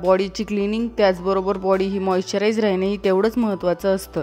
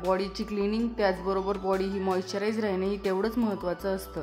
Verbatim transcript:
बॉडीची क्लिनिंग त्याचबरोबर बॉडी ही मॉइश्चराइज राहणे ही तेवढंच महत्त्वाचं असतं।